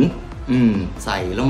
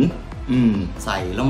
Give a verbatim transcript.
อืมใส่แล้ว